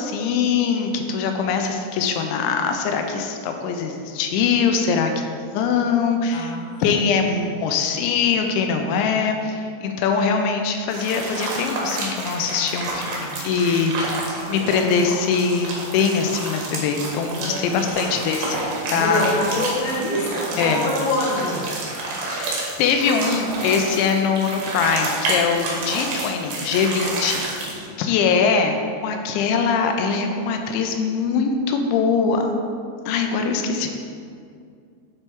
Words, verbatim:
assim, que tu já começa a se questionar, será que isso tal coisa existiu, será que não, quem é mocinho, quem não é. Então realmente fazia, fazia tempo assim que eu não assistia um filme que me prendesse bem assim na T V. Então gostei bastante desse. Tá? É. Teve um, esse é no, no Prime, que é o G vinte, G vinte, que é com aquela, ela é uma atriz muito boa. Ai, agora eu esqueci.